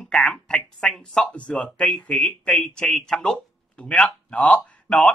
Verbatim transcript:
cám, thạch xanh, sọ dừa, cây khế, cây tre, chăm đốt, đúng không? Đó, đó